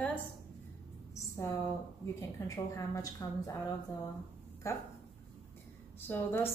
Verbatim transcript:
so you can control how much comes out of the cup. So those